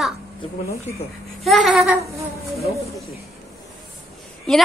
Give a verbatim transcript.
怎么能这个？能不行？